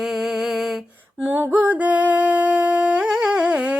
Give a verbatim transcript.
ಮುಗುದೇ